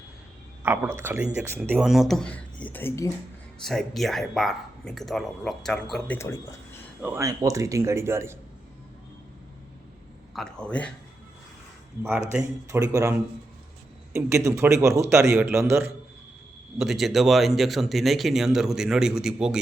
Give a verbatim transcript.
આપણે તો ખાલી ઇન્જેક્શન દેવાનું હતું, એ થઈ ગયું. સાહેબ ગયા હે બહાર. મેં કીધું હાલો બ્લોક ચાલુ કરી દે થોડીક વાર. અહીંયા પોતરી ટીંગાડી જારી. હાલો હવે બહાર જઈ થોડીક વાર આમ એમ કીધું થોડીક વાર ઉતાર્યો એટલે અંદર બધી જે દવા ઇન્જેક્શનથી નાખીને અંદર સુધી નળી સુધી પોગી